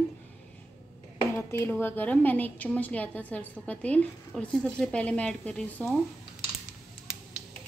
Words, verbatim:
मेरा तेल होगा गरम। मैंने एक चम्मच लिया था सरसों का तेल और इसमें सबसे पहले मैं ऐड कर रही हूँ सौंफ।